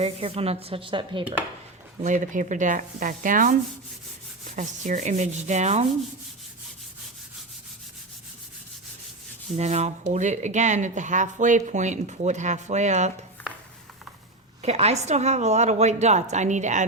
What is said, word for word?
Very careful not to touch that paper. Lay the paper da back down. Press your image down. And then I'll hold it again at the halfway point and pull it halfway up. Okay, I still have a lot of white dots. I need to add